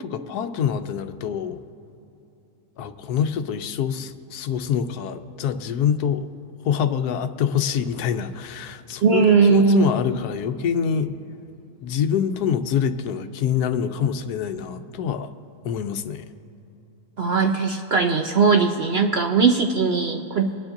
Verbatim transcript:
とかパートナーってなると、あ、この人と一生す過ごすのか、じゃあ自分と歩幅があってほしいみたいな、うそういう気持ちもあるん。から余計に自分とのズレっていうのが気になるのかもしれないなとは思いますね。ああ、確かにそうですね。なんか無意識にこ